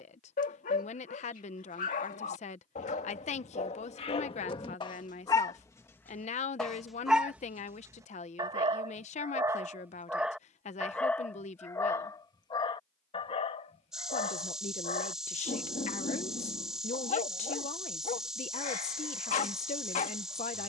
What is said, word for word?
it. And when it had been drunk, Arthur said, "I thank you both for my grandfather and myself. And now there is one more thing I wish to tell you, that you may share my pleasure about it, as I hope and believe you will." "One does not need a leg to shoot arrows, nor yet two eyes. The Arab steed has been stolen, and by thy